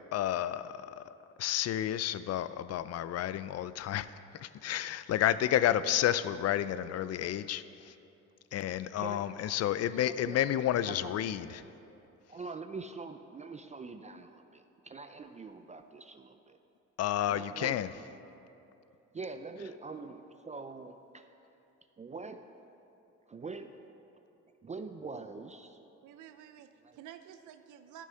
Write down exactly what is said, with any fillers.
uh serious about about my writing all the time. Like I think I got obsessed with writing at an early age, and um and so it made it made me want to just read. Hold on, let me slow let me slow you down a little bit. Can I interview about this a little bit? Uh, you can. Yeah, let me um so what when when was Wait, wait, wait, wait. Can I just like give luck